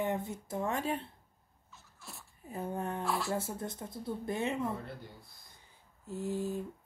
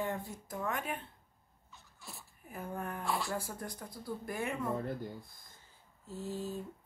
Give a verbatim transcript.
A Vitória, ela, graças a Deus, tá tudo bem, irmão. Glória a Deus. E